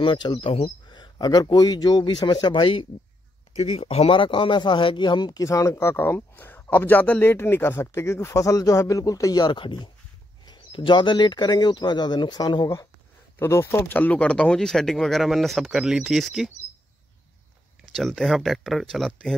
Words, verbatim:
मैं चलता हूँ। अगर कोई जो भी समस्या भाई, क्योंकि हमारा काम ऐसा है कि हम किसान का काम अब ज़्यादा लेट नहीं कर सकते, क्योंकि फसल जो है बिल्कुल तैयार खड़ी, तो ज़्यादा लेट करेंगे उतना ज़्यादा नुकसान होगा। तो दोस्तों अब चालू करता हूँ जी, सेटिंग वगैरह मैंने सब कर ली थी इसकी। चलते हैं अब ट्रैक्टर चलाते हैं।